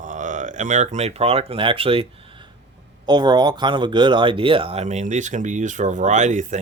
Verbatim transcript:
uh, American-made product, and actually overall kind of a good idea. I mean, these can be used for a variety of things.